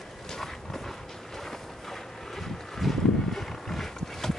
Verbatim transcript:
(no speech)